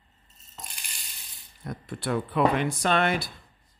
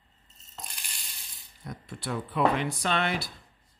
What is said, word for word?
Let's put our cover inside.